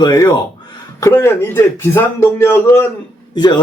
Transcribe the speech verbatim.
거예요. 그러면 이제 비상동력은 이제